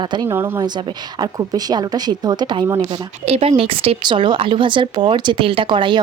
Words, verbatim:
তাড়াতাড়ি নরম হয়ে যাবে আর খুব বেশি আলুটা সিদ্ধ হতে টাইমও নেবে না। এবার নেক্সট স্টেপ, চলো আলু ভাজার পর যে তেলটা কড়াইয়ে